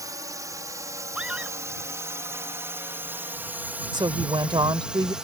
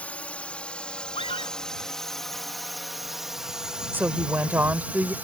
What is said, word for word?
So he went on through